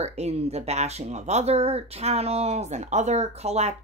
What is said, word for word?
in the bashing of other channels and other collectors.